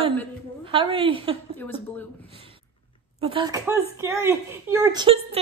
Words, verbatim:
Hurry. It was blue. But that was scary. You were just